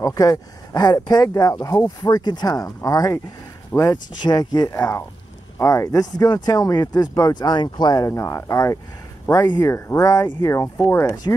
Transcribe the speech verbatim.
okay? I had it pegged out the whole freaking time, all right? Let's check it out. All right, this is gonna tell me if this boat's ironclad or not, all right? Right here, right here on four S.